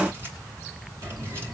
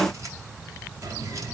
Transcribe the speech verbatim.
(no speech)